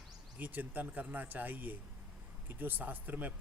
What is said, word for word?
ये चिंतन करना चाहिए कि जो शास्त्र में